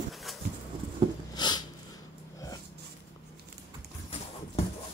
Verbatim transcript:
(no speech)